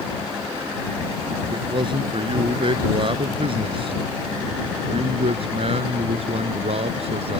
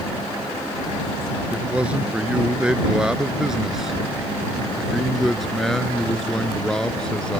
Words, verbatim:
If it wasn't for you, they'd go out of business. Green goods man who was going to rob says